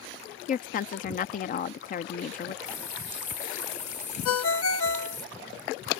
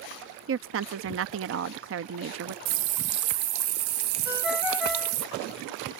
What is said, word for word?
Your expenses are nothing at all, declared the major with